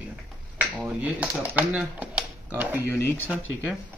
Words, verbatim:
और ये इसका पेन है काफ़ी यूनिक सा, ठीक है।